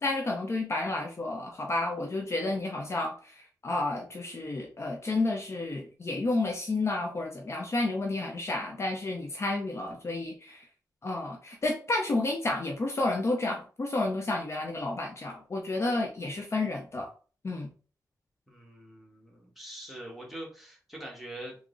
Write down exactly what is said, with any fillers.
但是可能对于白人来说，好吧，我就觉得你好像啊、就是呃，真的是也用了心呐、或者怎么样。虽然你这个问题很傻，但是你参与了，所以嗯，对。但是我跟你讲，也不是所有人都这样，不是所有人都像你原来那个老板这样，我觉得也是分人的。嗯。嗯，是，我就就感觉。